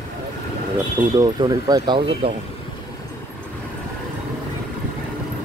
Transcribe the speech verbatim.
I got two dollars, twenty-five thousand dollars.